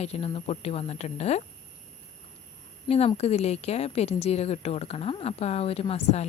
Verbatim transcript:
ആയിട്ടൊന്ന് പൊട്ടി വന്നിട്ടുണ്ട്. ഇനി നമുക്കിതിലേക്ക് പെരിഞ്ജീരകം ഇട്ട് കൊടുക്കണം. അപ്പോൾ ആ ഒരു മസാല